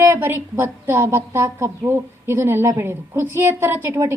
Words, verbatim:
ಬರೀ ಭತ್ತ ಭತ್ತ ಕಬ್ಬು ಇದನ್ನೆಲ್ಲ ಬೆಳೆಯೋದು. ಕೃಷಿಯೇತರ ಚಟುವಟಿಕೆ